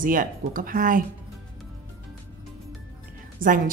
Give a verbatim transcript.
diện của cấp hai dành